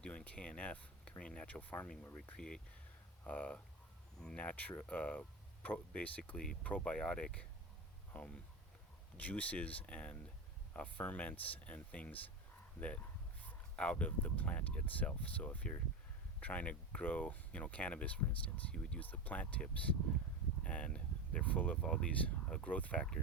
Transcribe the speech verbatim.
doing K N F, Korean Natural Farming, where we create uh, natural, uh, pro basically probiotic um, juices and uh, ferments and things that out of the plant itself. So if you're trying to grow, you know, cannabis, for instance, you would use the plant tips, and they're full of all these uh, growth factors